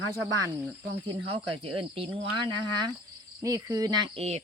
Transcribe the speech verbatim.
ชาวบ้านท้องถิ่นเขาก็จะเอิ้นตีนงัวนะคะนี่คือนางเอก